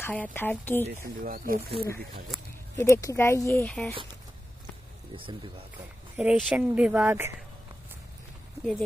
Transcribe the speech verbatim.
दिखाया था कि ये पूरा ये देखिए गाइस, ये है रेशम विभाग। रेशम विभाग ये